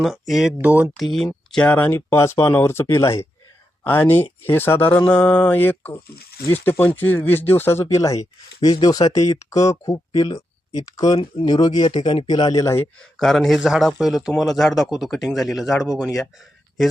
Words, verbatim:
एक दोन तीन चार आणि पाच पानावरचं पिल आहे आणि हे साधारण एक वीस ते पंचवीस वीस दिवसाचं पिल आहे. वीस दिवसात ते इतकं खूप पिल इतकं निरोगी या ठिकाणी पिल आलेलं आहे. कारण हे झाड पहिलं तुम्हाला झाड दाखवतो, कटिंग झालेलं झाड बघून घ्या. हे